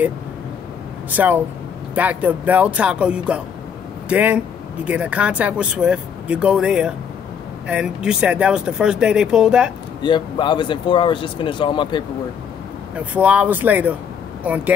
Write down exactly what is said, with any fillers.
So back to Bell Taco you go. Then you get in contact with Swift. You go there. And you said that was the first day they pulled that? Yeah, I was in four hours, just finished all my paperwork. And four hours later, on day